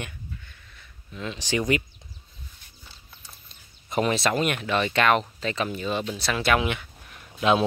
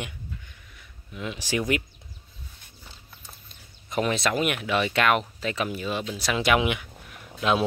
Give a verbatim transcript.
Ừ, siêu vip không hai sáu nha, đời cao, tay cầm nhựa, bình xăng trong nha, đời một